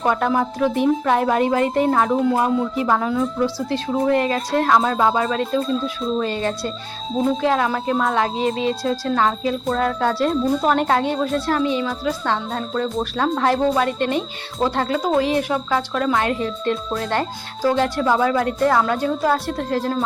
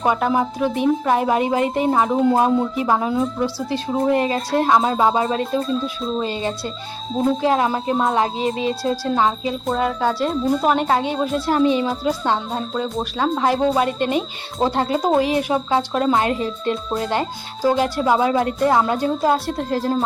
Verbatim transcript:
কটা মাত্র দিন, প্রায় বাড়ি বাড়িতেই নাড়ু মোয়া মুরগি বানানোর প্রস্তুতি শুরু হয়ে গেছে। আমার বাবার বাড়িতেও কিন্তু শুরু হয়ে গেছে। বুনুকে আর আমাকে মা লাগিয়ে দিয়েছে হচ্ছে নারকেল কোড়ার কাজে। বুনু তো অনেক আগেই বসেছে, আমি এইমাত্র স্নান ধান করে বসলাম। ভাই বউ বাড়িতে নেই, ও থাকলে তো ওই এসব কাজ করে, মায়ের হেল্প টেল্প করে দেয়। তো গেছে বাবার বাড়িতে, আমরা যেহেতু আসি তো সেই জন্য